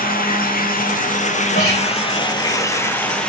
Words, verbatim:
(no speech)